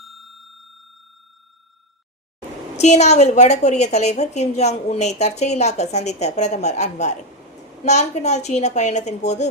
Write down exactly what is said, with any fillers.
சீனாவில் வடகொரிய தலைவர் கிம் ஜாங் உன்னை தற்செயலாக சந்தித்த பிரதமர் அன்வார். நான்கு நாள் சீன பயணத்தின் போது